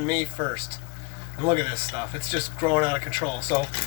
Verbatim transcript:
me first. And look at this stuff. It's just growing out of control. So